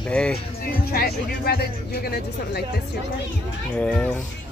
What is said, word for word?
Hey. Try. Would you rather you're gonna do something like this to your car? Yeah.